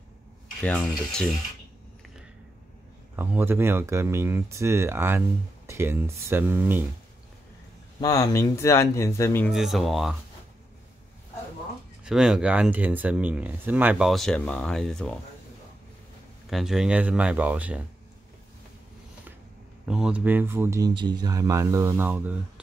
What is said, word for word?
非常的近。然后这边有个明治安田生命，妈，明治安田生命是什么啊？什么？这边有个安田生命，哎，是卖保险吗？还是什么？感觉应该是卖保险。然后这边附近其实还蛮热闹的，